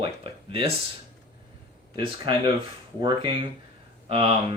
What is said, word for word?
like like this is kind of working. Um,